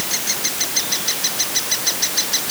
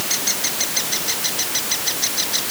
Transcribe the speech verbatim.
(no speech)